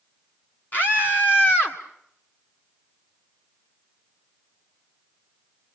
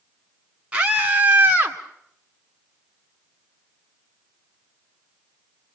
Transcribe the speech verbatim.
Ah!